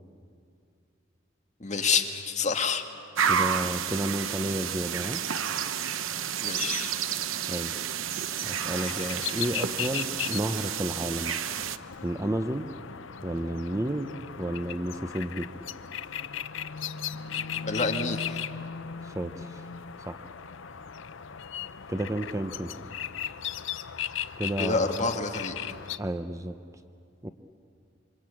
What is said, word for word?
ماشي صح. كده كده نقطة ليا زيادة. ها ماشي. طيب أسألك بقى، إيه أطول نهر في العالم؟ الأمازون ولا النيل ولا الميسيسيبي؟ لا النيل. شاطر صح. كده كام كام كده؟ كده كده أربعة ثلاثة ليك. أيوه بالظبط.